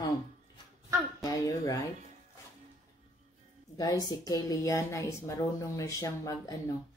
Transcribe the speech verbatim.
Oh. Oh. Yeah, you're right. Guys, si Kay Liana is marunong na siyang mag ano,